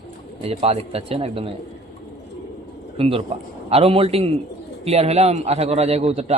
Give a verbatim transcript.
এই যে পা দেখতে পাচ্ছেন একদম সুন্দর পা। আরও মোল্টিং ক্লিয়ার হলে আশা করা যায় কবুতরটা